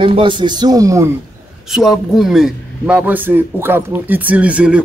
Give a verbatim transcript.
Mba c'est si on moun soit goumé, m'a pensé ou ka utiliser le